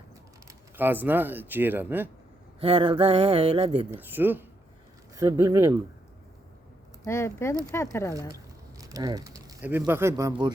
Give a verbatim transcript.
Kazna ceyranı. Herhalde he, öyle dedi. Su? Su bilmiyorum. He, benim faturalar. He. E ben bakayım ben bu